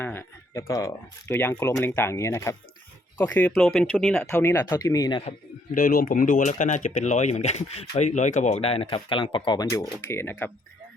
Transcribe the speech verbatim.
แล้วก็ตัวยางกลมอะไรต่างๆอย่างเงี้ยนะครับก็คือโปรเป็นชุดนี้แหละเท่านี้แหละเท่าที่มีนะครับโดยรวมผมดูแล้วก็น่าจะเป็นร้อยอยู่เหมือนกันร้อยร้อยกระบอกได้นะครับกำลังประกอบกันอยู่โอเคนะครับ